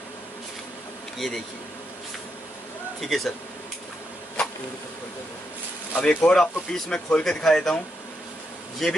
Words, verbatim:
ये देखिए, ठीक है सर। अब एक और आपको पीस मैं खोल के दिखा देता हूँ। ये भी